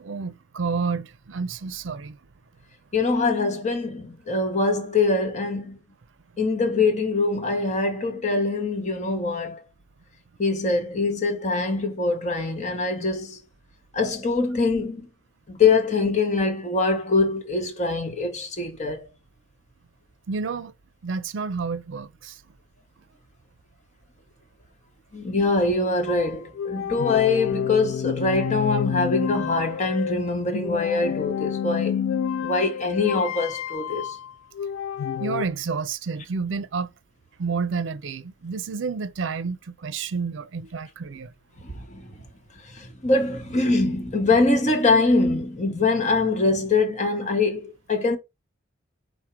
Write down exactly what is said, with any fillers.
Oh God, I'm so sorry. You know, her husband uh, was there, and in the waiting room, I had to tell him, you know what? He said, he said, thank you for trying. And I just, I stood think, there thinking, like, what good is trying if she did? You know, that's not how it works. Yeah, you are right. Do I, because right now I'm having a hard time remembering why I do this, why, why any of us do this. You're exhausted. You've been up more than a day. This isn't the time to question your entire career. But when is the time when I'm rested and I I can